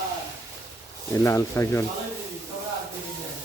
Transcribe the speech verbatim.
এই লাল সাইকেল